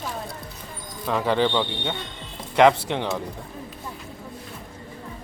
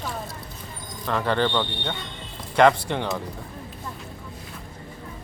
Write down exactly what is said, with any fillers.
కరివేపాకు ఇంకా క్యాప్సికమ్ కావాలి కదా.